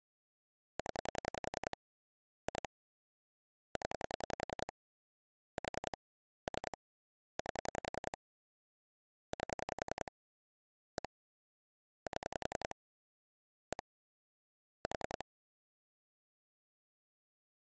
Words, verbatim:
(no speech)